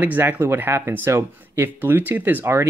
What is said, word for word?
exactly what happens. So if Bluetooth is already